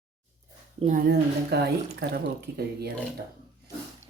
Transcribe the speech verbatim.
ഞാൻ നല്ല കായ് കറ പോക്കി കഴുകിയത് കേട്ടോ.